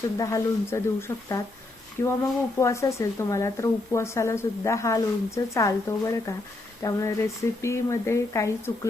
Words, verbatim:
सुद्धा हा लोणचं देऊ शकतात, किंवा मग उपवास असेल तुम्हाला तर उपवासाला सुद्धा हा लोणचं चालतो बरं का. त्यामुळे रेसिपीमध्ये काही चुकलं